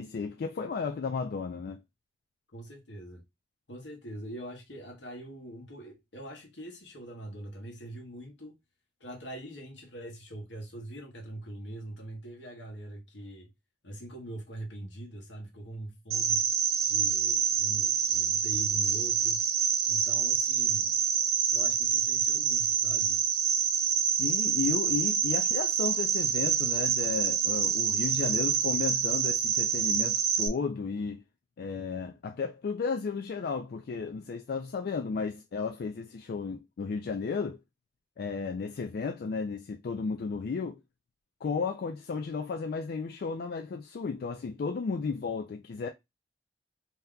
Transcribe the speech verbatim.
Esse aí, porque foi maior que o da Madonna, né? Com certeza. Com certeza. E eu acho que atraiu um pouco. Eu acho que esse show da Madonna também serviu muito pra atrair gente pra esse show, porque as pessoas viram que é tranquilo mesmo. Também teve a galera que, assim como eu, ficou arrependida, sabe? Ficou com um fomo de, de, não- de não ter ido no outro. Então, assim, eu acho que isso influenciou muito, sabe? Sim, e, o, e, e a criação desse evento, né? De, eh, o Rio de Janeiro fomentando esse entretenimento todo e eh, até para o Brasil no geral, porque não sei se estava sabendo, mas ela fez esse show no Rio de Janeiro, eh, nesse evento, né? Nesse Todo Mundo no Rio, com a condição de não fazer mais nenhum show na América do Sul. Então, assim, todo mundo em volta que quiser